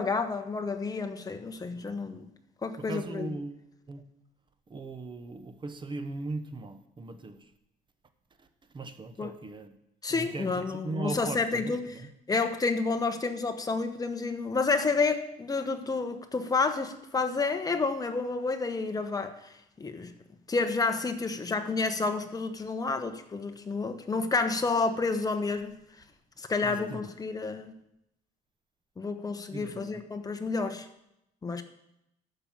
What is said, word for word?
Morgada, morgadia, não sei, não sei, já não. Qualquer Por coisa acaso, por aí. o, o, o coisa sabia muito mal, o Mateus. Mas pronto, é o que é. Sim, Que é, não, não, não não há se forte, acerta em tudo. É o que tem de bom, nós temos opção e podemos ir. no- Mas essa ideia de, de tu- que tu fazes, que tu fazes é, é bom, é bom, uma boa ideia ir a vai, ter já sítios, já conheces alguns produtos num lado, outros produtos no outro, não ficarmos só presos ao mesmo. Se calhar vou exatamente, conseguir, eh, vou conseguir fazer exatamente. compras melhores. Mas